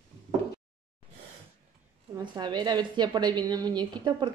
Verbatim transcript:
Vamos a ver, a ver si ya por ahí viene el muñequito, porque